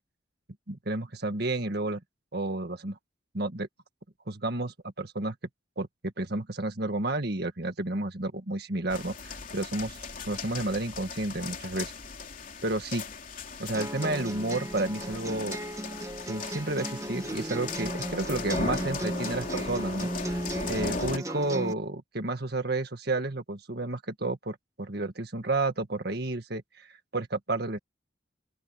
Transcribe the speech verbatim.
Queremos que sean bien y luego lo- o lo hacemos, no, de- juzgamos a personas que porque pensamos que están haciendo algo mal y al final terminamos haciendo algo muy similar, ¿no? Pero somos, lo hacemos de manera inconsciente muchas veces. Pero sí, o sea, el tema del humor para mí es algo que siempre va a existir y es algo que es creo que lo que más entretiene a las personas, ¿no? Eh, el público que más usa redes sociales lo consume más que todo por, por divertirse un rato, por reírse, por escapar del